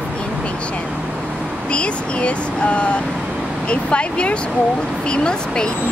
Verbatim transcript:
inpatient. This is uh, a five years old female spade